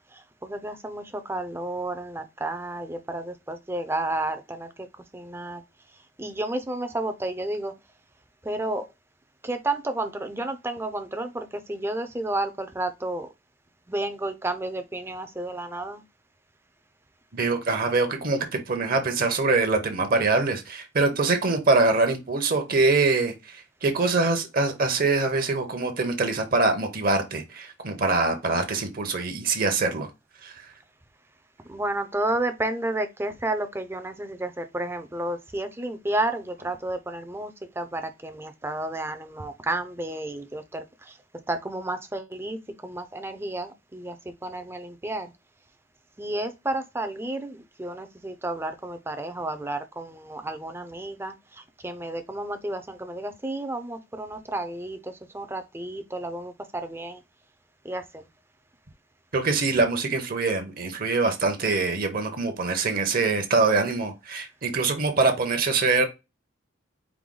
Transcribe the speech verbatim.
Porque que hace mucho calor en la calle para después llegar, tener que cocinar. Y yo mismo me saboteé y yo digo, pero ¿qué tanto control? Yo no tengo control porque si yo decido algo al rato, vengo y cambio de opinión así de la nada. Veo, ajá, veo que como que te pones a pensar sobre las demás variables. Pero entonces como para agarrar impulso, ¿qué, qué cosas ha- ha- haces a veces o cómo te mentalizas para motivarte, como para, para darte ese impulso y, y sí hacerlo? Bueno, todo depende de qué sea lo que yo necesite hacer. Por ejemplo, si es limpiar, yo trato de poner música para que mi estado de ánimo cambie y yo estar, estar como más feliz y con más energía y así ponerme a limpiar. Si es para salir, yo necesito hablar con mi pareja o hablar con alguna amiga que me dé como motivación, que me diga, sí, vamos por unos traguitos, eso es un ratito, la vamos a pasar bien y así. Creo que sí, la música influye, influye bastante y es bueno como ponerse en ese estado de ánimo, incluso como para ponerse a hacer